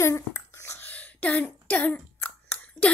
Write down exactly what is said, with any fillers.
dun, dun, dun.